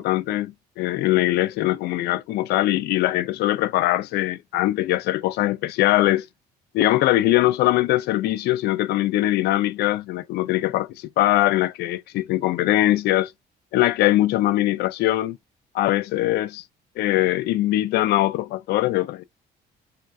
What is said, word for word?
importante eh, en la iglesia, en la comunidad como tal, y, y la gente suele prepararse antes y hacer cosas especiales. Digamos que la vigilia no es solamente el servicio, sino que también tiene dinámicas en las que uno tiene que participar, en las que existen competencias, en las que hay mucha más administración. A veces eh, invitan a otros pastores de otras